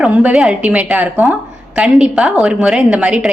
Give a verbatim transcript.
ரொம்பவே அல்டிமேட்டாக இருக்கும். கண்டிப்பாக ஒரு முறை இந்த மாதிரி ட்ரை